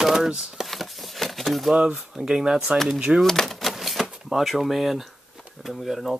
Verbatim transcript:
Stars, Dude Love, I'm getting that signed in June. Macho Man, and then we got an alternate